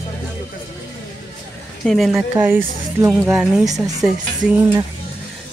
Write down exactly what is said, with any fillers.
Miren, acá es longaniza, cecina,